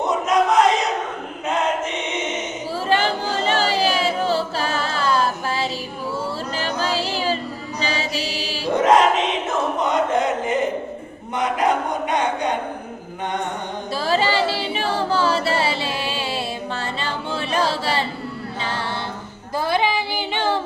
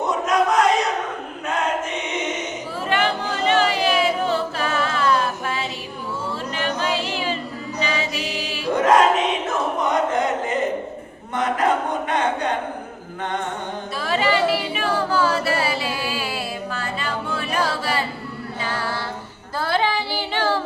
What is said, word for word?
పూర్ణమయున్నది పురములో ఎరుక పరిపూర్ణమయున్నది ధరణిను మొదలే మనమునగన్న ధరణిను మొదలే మనములో గన్న ధరణిను